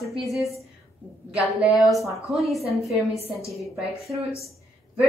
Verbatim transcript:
surprises, Galileo's, Marconi's and Fermi's scientific breakthroughs,